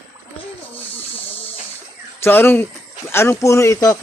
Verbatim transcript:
So, anong, anong puno ito?